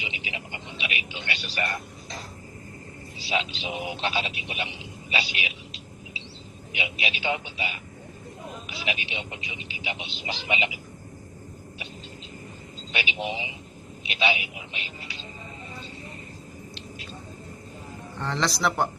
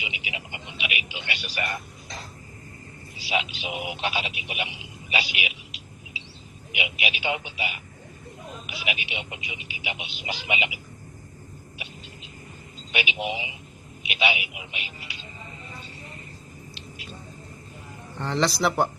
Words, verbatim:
opportunity na makapunta rito kaysa sa isa. So, kakarating ko lang last year. Yun, kaya dito ako punta kasi nandito yung opportunity tapos mas malaki. Pwede mong kitain or may... Uh, last na po.